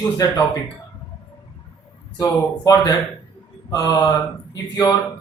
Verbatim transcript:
choose that topic. So for that, uh, if your